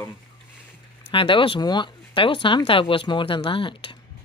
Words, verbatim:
Um, hey, there was one. There was some that was more than that.